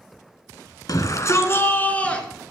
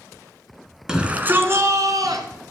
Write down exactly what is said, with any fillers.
Come on!